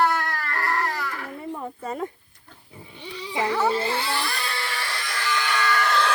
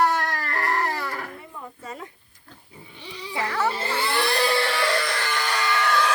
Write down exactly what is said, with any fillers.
ไม่หมดจ้ะนะ